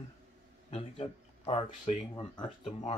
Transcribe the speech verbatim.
and it got arc seeing from Earth to Mars.